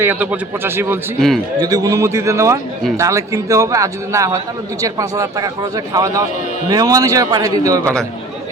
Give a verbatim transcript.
এত বলছি পঁচাশি বলছি, যদি অনুমতিতে নেওয়া তাহলে কিনতে হবে, আর যদি না হয় তাহলে দুই চার পাঁচ হাজার টাকা খরচ হয়, খাওয়া দাওয়া মেহমান হিসেবে পাঠিয়ে দিতে হবে।